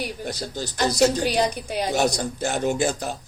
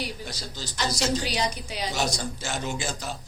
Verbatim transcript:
ऐसे तो उनसे क्रिया की तैयारी, तैयार हो गया था।